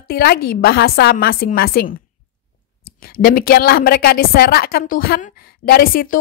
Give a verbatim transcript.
lagi bahasa masing-masing. Demikianlah mereka diserakkan Tuhan. Dari situ